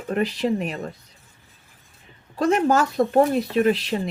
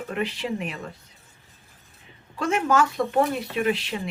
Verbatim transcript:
розчинилось. Коли масло повністю розчинилось,